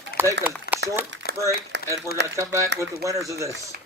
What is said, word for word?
take a short break, and we're going to come back with the winners of this.